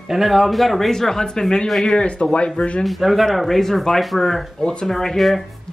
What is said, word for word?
And then uh, we got a Razer Huntsman Mini right here. It's the white version. Then we got a Razer Viper Ultimate right here.